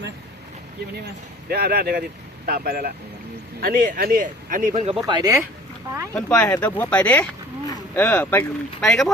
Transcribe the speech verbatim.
ไหมยี่วันนี้มาเดี๋ยวเอาได้เดี๋ยวก็ตามไปแล้วล่ะอันนี้อันนี้อันนี้เพิ่นกับพ่อไปเด้เพิ่นปล่อยให้ตัวผัวไปเด้เออไปไปกับ